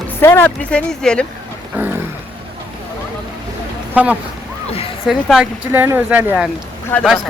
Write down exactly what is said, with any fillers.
Sen at, bir seni izleyelim. Tamam. Senin takipçilerine özel yani. Hadi başka